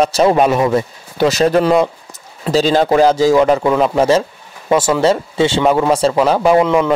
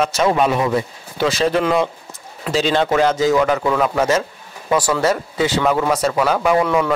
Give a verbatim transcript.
বাচ্চাও ভালো হবে। তো সেজন্য দেরি না করে আজই অর্ডার করুন আপনাদের পছন্দের দেশি মাগুর মাছের পোনা বা অন্য অন্য